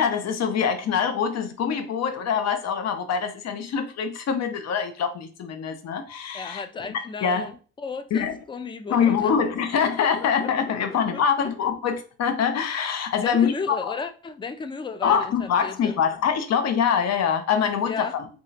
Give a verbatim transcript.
Ja, das ist so wie ein knallrotes Gummiboot oder was auch immer, wobei das ist ja nicht schlüpfrig zumindest, oder? Ich glaube nicht zumindest, ne? Er hat ein Ja. knallrotes Gummiboot. Gummiboot. Wir fahren im Abendrot. Also bei Wenke mir Möhre, oder? Wenke Möhre war ach, die du fragst mich Interprete. was. Ah, ich glaube ja, ja, ja. Aber meine Mutter Ja? fand